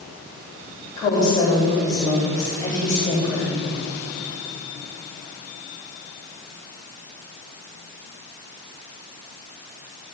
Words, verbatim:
Console results at his temperament.